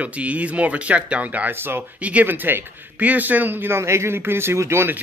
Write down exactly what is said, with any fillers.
He's more of a check down guy, so he give and take. Peterson, you know, Adrian Lee Peterson, he was doing the job.